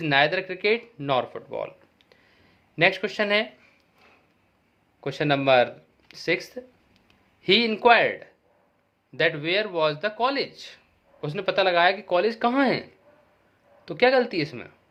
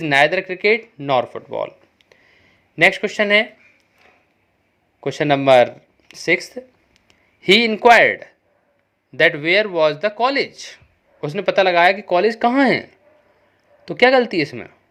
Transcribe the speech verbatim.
neither cricket nor football. Next question है question number sixth. He inquired that where was the college. उसने पता लगाया कि college कहाँ है. तो क्या गलती है इसमें?